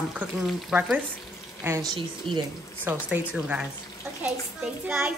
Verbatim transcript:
cooking breakfast and she's eating. So stay tuned, guys. Okay, stay tuned, guys.